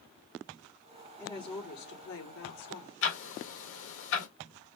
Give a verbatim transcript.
It has orders to play without stopping.